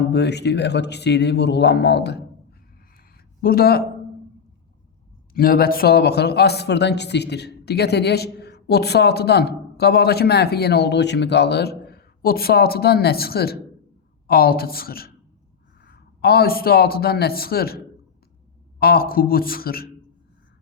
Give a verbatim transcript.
böyüklüyü və yaxud kiçikliyi vurğulanmalıdır. Burada növbəti suala baxırıq. A sıfırdan kiçikdir. Diqqət edək. otuz altıdan qabaqdakı mənfi yenə olduğu kimi qalır. otuz altıdan nə çıxır? altı çıxır. A üstü altıdan nə çıxır? A kubu çıxır.